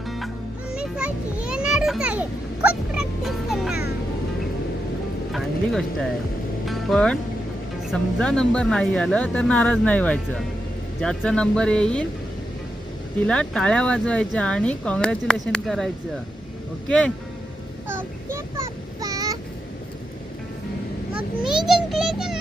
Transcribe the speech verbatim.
Mummy सच येणारच आहे. खूप प्रॅक्टिस करणार. चांगली गोष्ट आहे. पण समजा नंबर नाही आलं तर नाराज नाही व्हायचं. ज्याचा नंबर येईल तिला टाळ्या वाजवायच्या आणि कॉंग्रॅच्युलेशन करायचं. ओके ओके पप्पा. मग मी जिंकले.